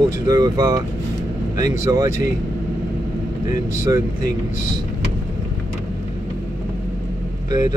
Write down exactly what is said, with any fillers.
What to do with our anxiety and certain things. But